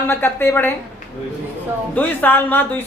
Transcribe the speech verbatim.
में कत्ते बढ़े दुई साल में दुई